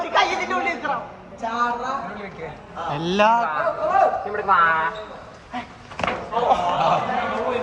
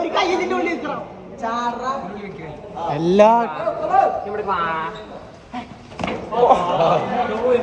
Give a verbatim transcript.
എല്ലാ